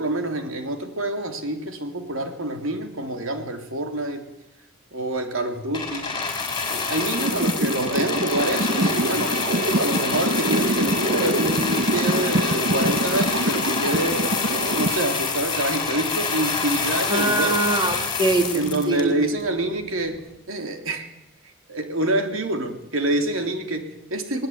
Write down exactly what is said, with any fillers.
por lo menos en, en otros juegos así que son populares con los niños, como digamos el Fortnite o el Call of Duty, hay niños a los que los dejan jugar eso, y bueno, a lo mejor aquí tienen un video de cuarenta veces, pero que quiere, no sé, asustar al carajito, ah, okay, en donde sí. Le dicen al niño que, eh, una vez vi uno, que le dicen al niño que este es un